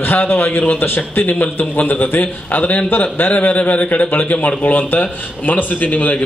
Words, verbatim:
ಅಗಾಧವಾಗಿರುವಂಥ ಶಕ್ತಿ ನಿಮ್ಮಲ್ಲಿ ತುಂಬಿಕೊಂಡಿರ್ತೈತಿ. ಅದನ್ನೇಂತರ ಬೇರೆ ಬೇರೆ ಬೇರೆ ಕಡೆ ಬಳಕೆ ಮಾಡ್ಕೊಳ್ಳುವಂಥ ಮನಸ್ಥಿತಿ ನಿಮ್ಮದಾಗಿ